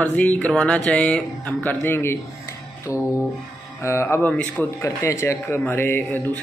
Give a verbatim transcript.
मर्ज़ी करवाना चाहें हम कर देंगे। तो अब हम इसको करते हैं चेक हमारे दूसरे